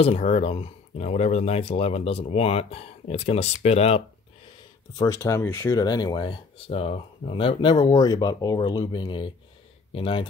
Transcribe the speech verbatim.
doesn't hurt them. You know, whatever the nine eleven doesn't want, it's going to spit out the first time you shoot it anyway. So, you know, never, never worry about over lubing a, a nine